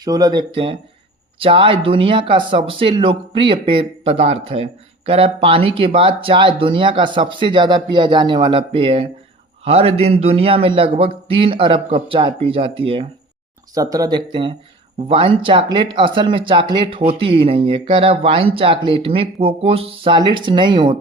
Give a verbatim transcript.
सोलह देखते हैं, चाय दुनिया का सबसे लोकप्रिय पेय पदार्थ है। कह रहा है पानी के बाद चाय दुनिया का सबसे ज़्यादा पिया जाने वाला पेय है। हर दिन दुनिया में लगभग तीन अरब कप चाय पी जाती है। सत्रह देखते हैं, वाइन चॉकलेट असल में चॉकलेट होती ही नहीं है। कह रहा है वाइन चॉकलेट में कोको सॉलिड्स नहीं होते।